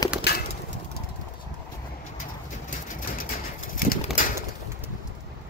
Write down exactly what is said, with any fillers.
(no speech)